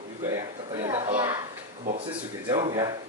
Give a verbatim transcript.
juga ya. Ternyata ya, kalau ya. ke boksis juga jauh ya.